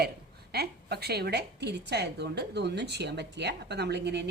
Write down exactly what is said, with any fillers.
ആയിരുന്നു ഏഹ് പക്ഷെ ഇവിടെ തിരിച്ചായതുകൊണ്ട് ഇതൊന്നും ചെയ്യാൻ പറ്റില്ല. അപ്പൊ നമ്മളിങ്ങനെ